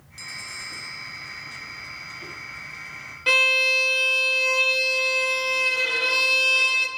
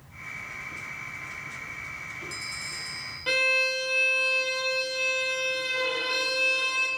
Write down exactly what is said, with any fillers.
(no speech)